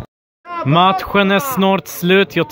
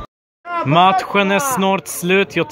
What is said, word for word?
Matchen är snart slut. Jag